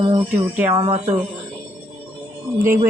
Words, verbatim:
উঠে উঠে আমার মতো দেখবে